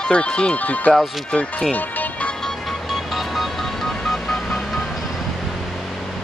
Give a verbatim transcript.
thirteenth, two thousand thirteen.